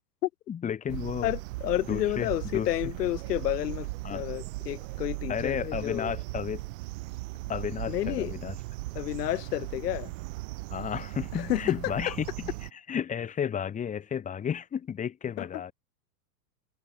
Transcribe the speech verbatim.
लेकिन वो और और तुझे पता दूसरे है उसी टाइम दूसरे पे उसके बगल में हाँ। अ, एक कोई अरे टीचर थे जो। अविनाश अवि अविनाश नहीं सर, नहीं, अविनाश सर। अविनाश सर थे क्या? हाँ। भाई, ऐसे भागे ऐसे भागे, देख के मजा आ